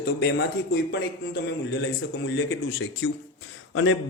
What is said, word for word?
તો બેમાંથી કોઈ પણ એકનું તમે મૂલ્ય લઈ શકો. મૂલ્ય કેટલું છે? ક્યુ. અને